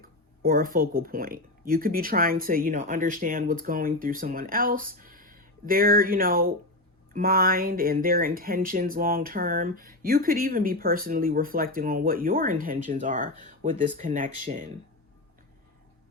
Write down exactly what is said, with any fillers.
or a focal point. You could be trying to, you know, understand what's going through someone else, their, you know, mind and their intentions long term. You could even be personally reflecting on what your intentions are with this connection.